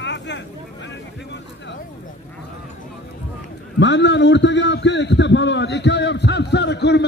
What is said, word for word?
Mandan o'rtaga olib kel, ikkita palvon. Ikki oyam sap-sariq ko'rma.